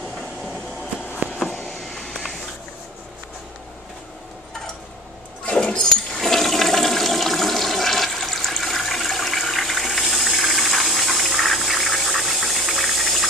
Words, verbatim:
(no speech)